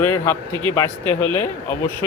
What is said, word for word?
চোরের হাত থেকে বাঁচতে হলে অবশ্যই